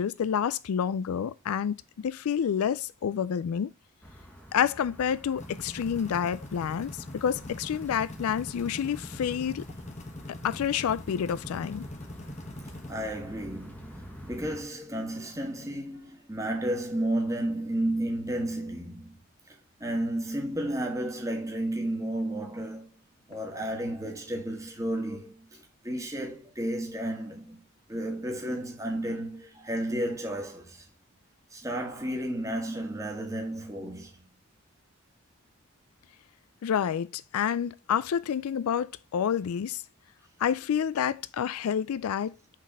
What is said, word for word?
they last longer and they feel less overwhelming as compared to extreme diet plans, because extreme diet plans usually fail after a short period of time. I agree. Because consistency matters more than in intensity. And simple habits like drinking more water or adding vegetables slowly reshape taste and pre- preference until healthier choices start feeling natural rather than forced. Right. And after thinking about all these, I feel that a healthy diet